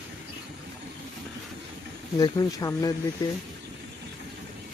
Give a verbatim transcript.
দেখুন সামনের দিকে